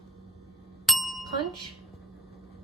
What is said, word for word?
Punch.